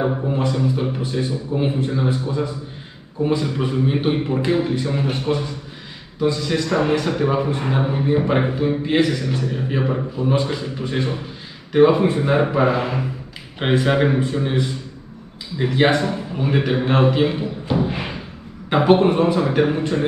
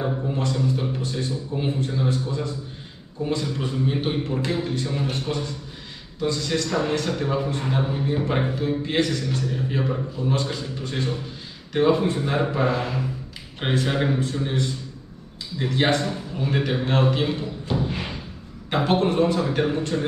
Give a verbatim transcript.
cómo hacemos todo el proceso, cómo funcionan las cosas, cómo es el procedimiento y por qué utilizamos las cosas. Entonces esta mesa te va a funcionar muy bien para que tú empieces en serigrafía, para que conozcas el proceso. Te va a funcionar para realizar remociones de diazo a un determinado tiempo. Tampoco nos vamos a meter mucho en